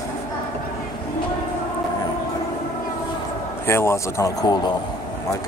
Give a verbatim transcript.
Headlights are kind of cool though.